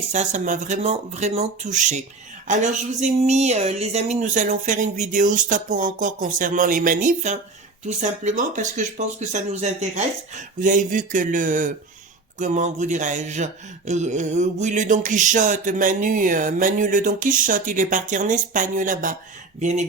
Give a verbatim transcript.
ça, ça m'a vraiment, vraiment touchée. Alors, je vous ai mis, euh, les amis, nous allons faire une vidéo stop ou encore concernant les manifs, hein, tout simplement parce que je pense que ça nous intéresse. Vous avez vu que le... Comment vous dirais-je, euh, euh, oui, le Don Quichotte, Manu, euh, Manu le Don Quichotte, il est parti en Espagne là-bas, bien évidemment.